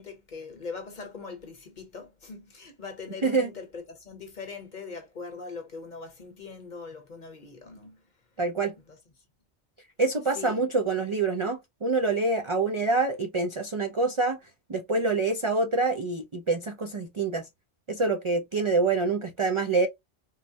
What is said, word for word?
que le va a pasar como el Principito, va a tener una interpretación diferente de acuerdo a lo que uno va sintiendo, lo que uno ha vivido, ¿no? Tal cual. Entonces, eso pasa sí. mucho con los libros, ¿no? Uno lo lee a una edad y pensás una cosa, después lo lees a otra y, y pensás cosas distintas. Eso es lo que tiene de bueno, nunca está de más leer